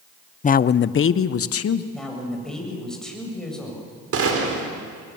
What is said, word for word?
Now when the baby was two now when the baby was two years old,